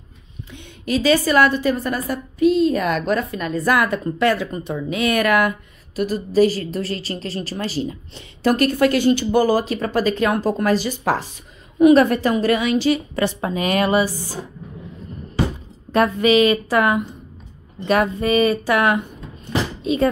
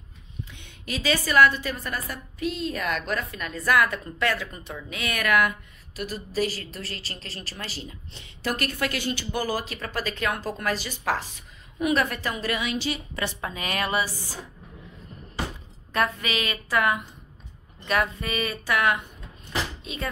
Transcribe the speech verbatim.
E desse lado temos a nossa pia, agora finalizada, com pedra, com torneira, tudo de, do jeitinho que a gente imagina. Então, o que, que foi que a gente bolou aqui para poder criar um pouco mais de espaço? Um gavetão grande para as panelas, gaveta, gaveta e gaveta.